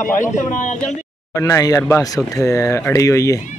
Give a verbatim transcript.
पढ़ना है यार बस उत्थे अड़ी हुई है।